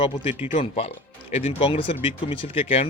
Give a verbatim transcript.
সভাপতি টিটন পাল এদিন কংগ্রেসের বিক্ষোভ মিছিলকে কেন্দ্র